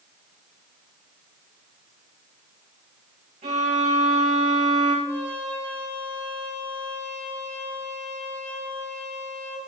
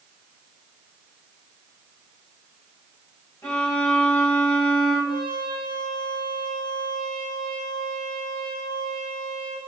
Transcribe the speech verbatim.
(no speech)